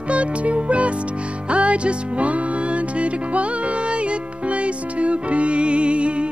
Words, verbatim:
but to rest. I just wanted a quiet place to be.